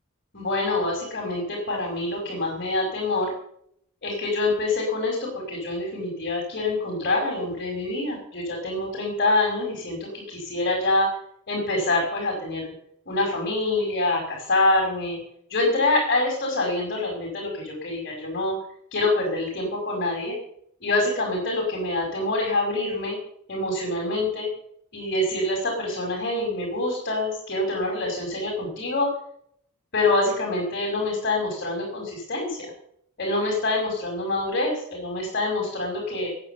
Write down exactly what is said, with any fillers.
Bueno, básicamente para mí lo que más me da temor es que yo empecé con esto porque yo en definitiva quiero encontrar el hombre de mi vida. Yo ya tengo treinta años y siento que quisiera ya empezar pues a tener una familia, a casarme. Yo entré a a esto sabiendo realmente lo que yo quería. Yo no quiero perder el tiempo con nadie y básicamente lo que me da temor es abrirme emocionalmente y decirle a esta persona, hey, me gustas, quiero tener una relación seria contigo, pero básicamente él no me está demostrando consistencia, él no me está demostrando madurez, él no me está demostrando que